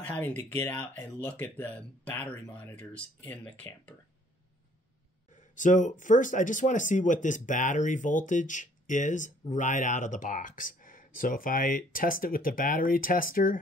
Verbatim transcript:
having to get out and look at the battery monitors in the camper. So first, I just want to see what this battery voltage is right out of the box. So if I test it with the battery tester,